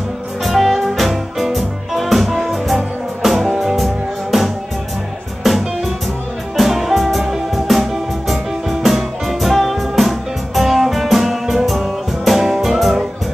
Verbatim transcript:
(no speech)